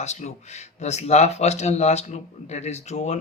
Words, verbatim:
last loop. This last first and last loop that is drawn